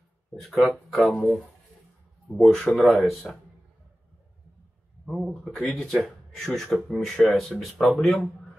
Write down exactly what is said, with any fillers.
То есть как кому больше нравится. Ну, как видите, щучка помещается без проблем.